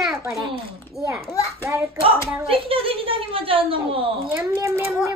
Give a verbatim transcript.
これ。いや、丸く。あ、できたできたひまちゃんのも。にゃんにゃんにゃんにゃん。